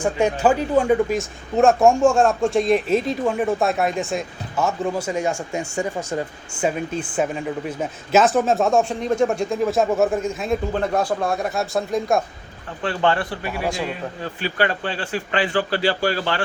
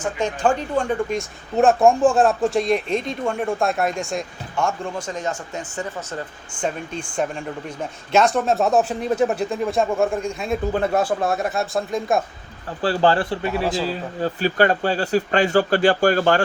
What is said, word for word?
सकते हैं thirty two hundred rupees. पूरा कॉम्बो अगर आपको चाहिए एटी टू हंड्रेड होता है कायदे से, आप ग्रोमो से ले जा सकते हैं सिर्फ और सिर्फ सेवेंटी सेवन हंड्रेड रुपीज़ में। गैस स्टोव में अब ज़्यादा ऑप्शन नहीं बचे, पर जितने भी बचे आपको गौर करके दिखाएंगे। टू बर्नर ग्लास स्टोव लगा के रखा है सन फ्लेम का, आपको एक बारह सौ रुपये की लीजिए। फ्लिपकार्ट आपको आएगा सिर्फ प्राइस ड्रॉप कर दिया, आपको आएगा बारह